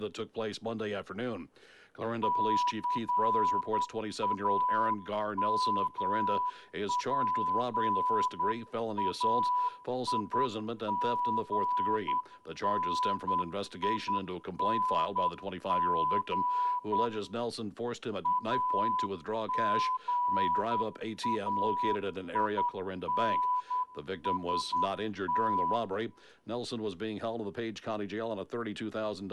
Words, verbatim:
that took place Monday afternoon. Clarinda Police Chief Keith Brothers reports twenty-seven-year-old Aaron Gar Nelson of Clarinda is charged with robbery in the first degree, felony assault, false imprisonment, and theft in the fourth degree. The charges stem from an investigation into a complaint filed by the twenty-five-year-old victim, who alleges Nelson forced him at knife point to withdraw cash from a drive-up A T M located at an area Clarinda bank. The victim was not injured during the robbery. Nelson was being held in the Page County Jail on a thirty-two thousand dollars